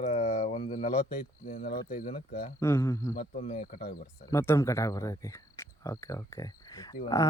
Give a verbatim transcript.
ಒಂದು ನಲವತ್ತೈದು ನಲವತ್ತೈದು ದಿನಕ್ಕೆ ಮತ್ತೊಮ್ಮೆ ಕಟಾವು ಬರ್ತದೆ ಮತ್ತೊಮ್ಮೆ ಕಟಾವು ಬರ್ತೈತಿ. Okay okay